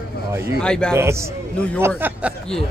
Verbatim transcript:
Oh, you I battle New York. Yeah.